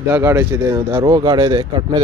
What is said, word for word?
Da gaade chide da ro gaade de katne